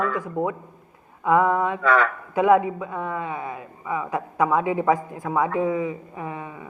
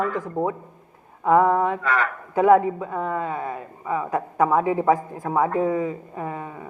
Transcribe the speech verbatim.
tersebut uh, telah di uh, uh, tak, sama ada dia pasti sama ada uh,